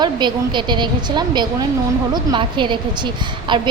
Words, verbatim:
বেগুন কেটে রেখেছিলাম, বেগুনে নুন হলুদ মাখিয়ে রেখেছি। আর